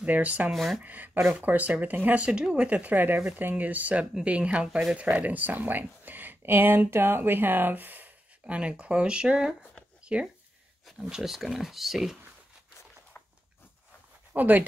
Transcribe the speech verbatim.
there somewhere. But of course, everything has to do with the thread. Everything is uh, being held by the thread in some way. And uh, we have an enclosure here. I'm just going to see. Well, they